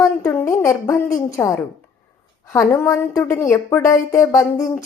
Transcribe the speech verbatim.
హనుమంతుణ్ణి నిర్బంధించారు. హనుమంతుడిని ఎప్పుడైతే బంధించారు